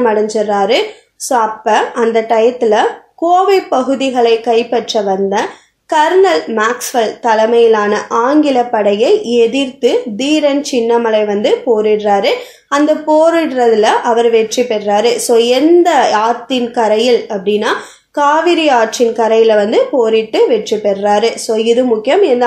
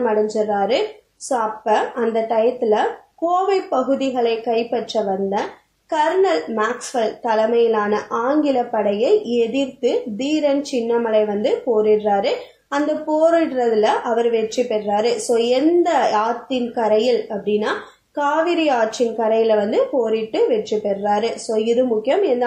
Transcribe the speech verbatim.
அடைஞ்சிடறாரு. So அப்போ அந்த டயத்தில் கோவை பகுதிகளை கைப்பற்ற வந்த கர்னல் மேக்ஸ்வெல் தலைமையிலான ஆங்கில படையை எதிர்த்து தீரன் சின்னமலை வந்து போரிடுறாரு. அந்த போரிடுறதுல அவர் வெற்றி பெறாரு. ஸோ எந்த ஆற்றின் கரையில் அப்படின்னா காவிரி ஆற்றின் கரையில வந்து போரிட்டு வெற்றி பெறாரு. ஸோ இது முக்கியம்.